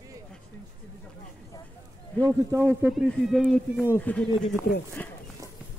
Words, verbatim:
Ми официално сто тридесет и две минути нула секунди, Димитре.